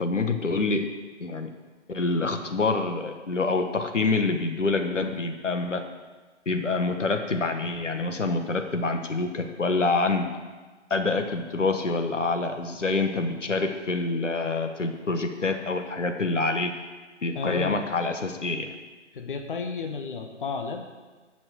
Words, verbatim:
طب ممكن تقول لي يعني الاختبار اللي او التقييم اللي بيدولك ده بيبقى م- بيبقى مترتب عن ايه؟ يعني مثلا مترتب عن سلوكك ولا عن ادائك الدراسي ولا على ازاي انت بتشارك في ال- في البروجكتات او الحاجات اللي عليك؟ بيقيمك آه، على اساس ايه يعني؟ بيقيم الطالب